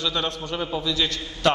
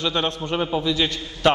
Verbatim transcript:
że teraz możemy powiedzieć tak.